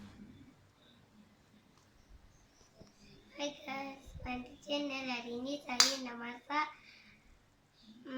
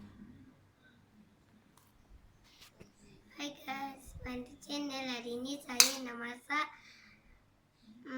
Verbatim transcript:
Hai guys, main di channel. Hari ini saya nak masak